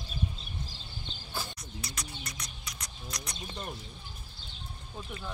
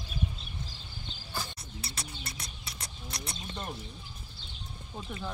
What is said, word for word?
बुढ़ा हो गया।